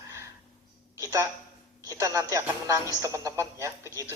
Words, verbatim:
kita kita nanti akan menangis teman-teman ya, begitu